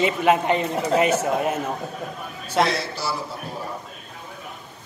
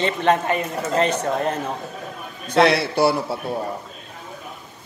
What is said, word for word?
Clip lang tayo nito guys, so ayan o. So, ito ano pa to ah.